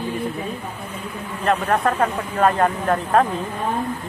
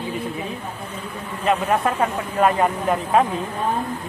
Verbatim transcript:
Ini sendiri yang berdasarkan penilaian dari kami